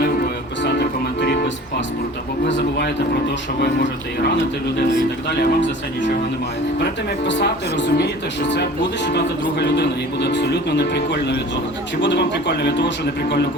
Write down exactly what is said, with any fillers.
писати коментарі без паспорта, бо ви забуваєте про те, що ви можете і ранити людину і так далі, а вам за це нічого немає. Перед тим, як писати, розумієте, що це буде читати друга людина і буде абсолютно неприкольно від того. Чи буде вам прикольно від того, що неприкольно